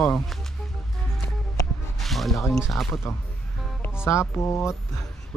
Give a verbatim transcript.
Oh, oh laking sapot oh. Sapot.